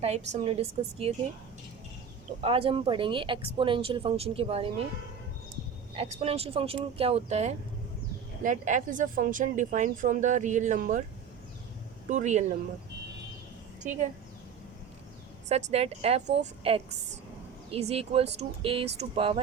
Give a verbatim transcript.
Types हमने discuss किए थे। तो आज हम पढ़ेंगे एक्सपोनेंशियल फंक्शन के बारे में। एक्सपोनेंशियल फंक्शन क्या होता है? Late F is a function defined from the real number two real number, ठीक है, such that F of x is equals to A is to power